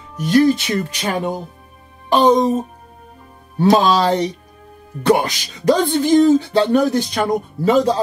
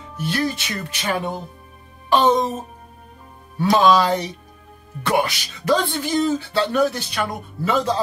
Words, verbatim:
YouTube channel. Oh my gosh. Those of you that know this channel know that